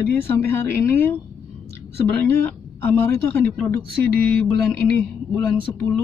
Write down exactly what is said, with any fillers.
Jadi sampai hari ini sebenarnya Amara itu akan diproduksi di bulan ini, bulan sepuluh